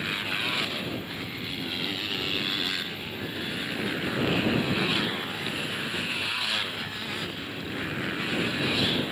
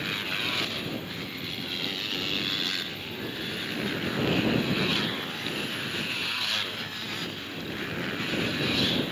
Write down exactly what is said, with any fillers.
(no speech)